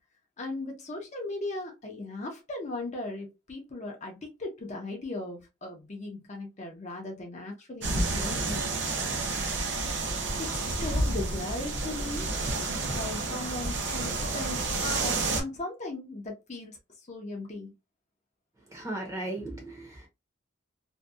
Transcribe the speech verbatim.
And with social media, I often wonder if people are addicted to the idea of uh, being connected rather than actually enjoying it. It's so bizarre to me how someone can spend hours on something that feels so empty. Ah, right.